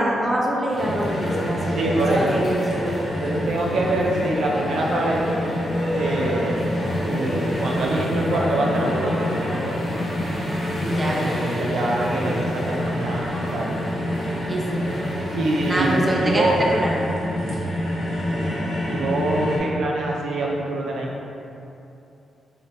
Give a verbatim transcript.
Sí, correcto. Tengo que ver si la primera pared, eh, cuando hay un cuarto va a tener un poco. Ya. Ya. Y sí. Nada, pues te queda espectacular. No, ¿qué planes así a un futuro tenéis?